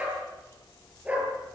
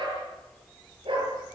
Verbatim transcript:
(no speech)